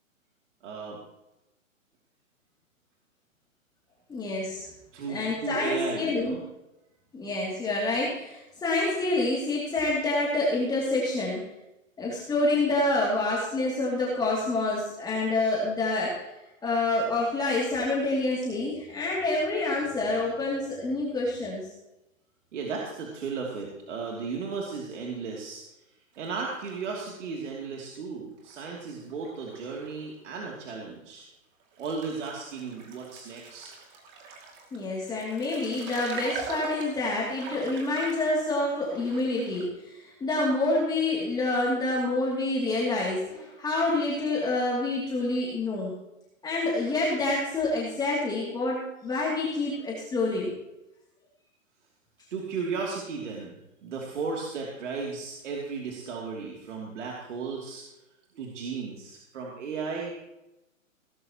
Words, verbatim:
uh, Yes, to and to science A I, you really, know. yes, you are right. Science really sits at that uh, intersection, exploring the vastness of the cosmos and uh, the uh, of life simultaneously, and every answer opens new questions. Yeah, that's the thrill of it. Uh, the universe is endless, and our curiosity is endless too. Science is both a journey and a challenge, always asking what's next. Yes, and maybe the best part is that it reminds us of humility. The more we learn, the more we realize how little uh, we truly know. And yet, that's uh, exactly what why we keep exploring. To curiosity, then, the force that drives every discovery from black holes to genes, from A I